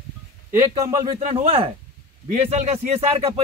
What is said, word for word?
एक कंबल वितरण हुआ है। बी एस एल का सी एस आर का